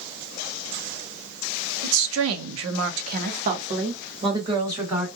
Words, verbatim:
It's strange, remarked Kenneth thoughtfully, while the girls regarded